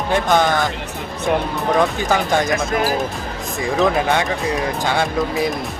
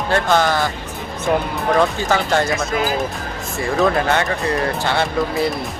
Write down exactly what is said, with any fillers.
ได้พาชมรถที่ตั้งใจจะมาดูสี่รุ่นนะก็คือชางอันลูมิน